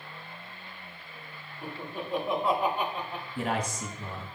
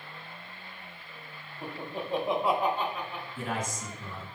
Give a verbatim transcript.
Did I see one?